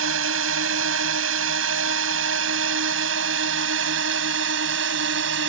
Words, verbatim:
(no speech)